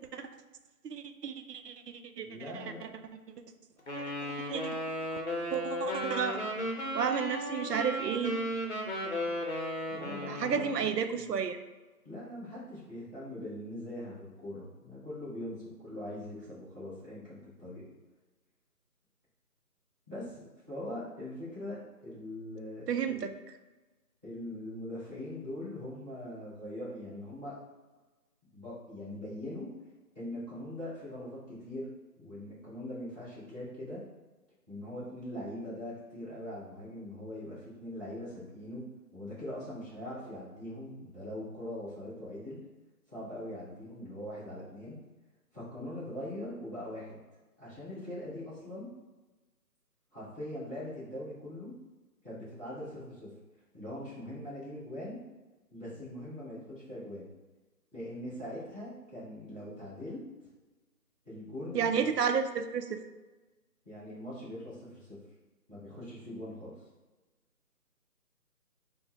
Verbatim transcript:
واعمل نفسي مش عارف ايه. الحاجه دي مأيداكوا شويه. لا لا، محدش بيهتم بالنزاهة في الكورة، ده كله بينصب، كله عايز يكسب وخلاص ايا كانت الطريقة. بس فهو الفكرة ال- فهمتك. المدافعين دول هم غير يعني هم ب... يعني بينوا ان القانون ده فيه غلطات كتير، وان القانون ده ما ينفعش يتلعب كده، وان هو اتنين لعيبه ده كتير قوي على المهاجم، ان هو يبقى فيه اتنين لعيبه سابقينه، وهو ده كده اصلا مش هيعرف يعديهم، ده لو الكره وصلته عدل صعب قوي يعديهم، اللي هو واحد على اتنين. فالقانون اتغير وبقى واحد، عشان الفرقه دي اصلا حرفيا لعبه الدوري كله كانت بتتعادل صفر صفر، اللي هو مش مهم انا اجيب اجوان، بس المهم ما يدخلش فيها اجوان، لان ساعتها كان لو تعادلت الجون يعني ايه بيخلص، تتعادل صفر صفر؟ يعني الماتش بيخلص صفر صفر، ما بيخشش فيه جوان خالص.